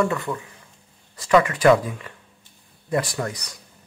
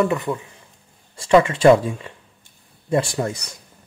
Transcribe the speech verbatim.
Wonderful. Started charging. That's nice.